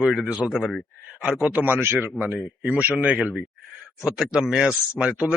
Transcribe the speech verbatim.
ওইটা দিয়ে চলতে পারবি। আর কত মানুষের মানে ইমোশন নিয়ে খেলবি। প্রত্যেকটা ম্যাচ মানে তোদের